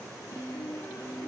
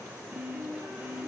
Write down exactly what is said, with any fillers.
(no speech)